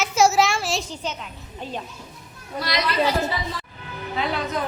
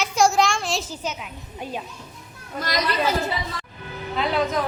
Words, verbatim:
પાંચસો ગ્રામ એસી સેકન્ડ અહીંયા હાલો જો